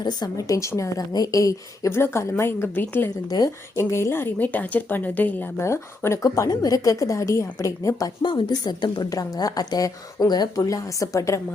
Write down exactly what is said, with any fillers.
செம்ம டென்ஷன் ஆகுறாங்க. ஏய், எவ்வளோ காலமாக எங்கள் வீட்டில் இருந்து எங்கள் எல்லாரையுமே டார்ச்சர் பண்ணது இல்லாமல் உனக்கு பணம் வேற கேட்குதாடி அப்படின்னு பத்மா வந்து சத்தம் போடுறாங்க. அத்தை, உங்கள் புள்ள ஆசைப்படுற